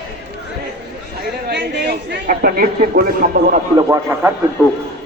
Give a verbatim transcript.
একটা নিশ্চিত গোলের সম্ভাবনা ছিল বর্ষাকার, কিন্তু